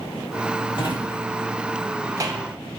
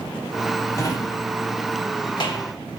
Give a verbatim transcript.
(no speech)